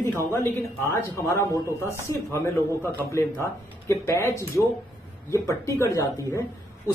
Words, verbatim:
दिखाऊंगा, लेकिन आज हमारा मोटो था, सिर्फ हमें लोगों का कंप्लेन था कि पैच जो ये पट्टी कट जाती है